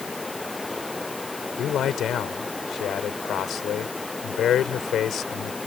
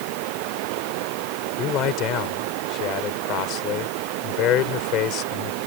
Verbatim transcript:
"You lie down," she added crossly, and buried her face in